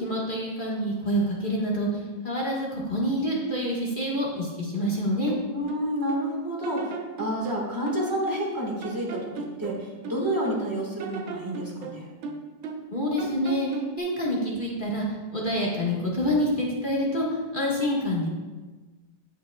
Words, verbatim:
紐というファンに声をかけるなど、変わらずここにいるという姿勢を意識しましょうね。うーん、なるほど。あー、じゃあ患者さんの変化に気づいた時ってどのように対応するのがいいんですかね？そうですね。変化に気づいたら穏やかに言葉にして伝えると安心感